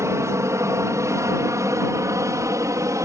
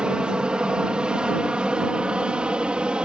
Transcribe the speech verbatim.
(no speech)